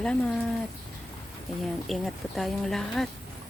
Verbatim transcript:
Salamat. Ayan, ingat po tayong lahat.